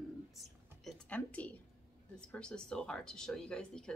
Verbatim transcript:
and it's empty. This purse is so hard to show you guys because